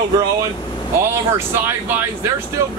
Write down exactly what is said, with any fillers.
growing. All of our side vines, they're still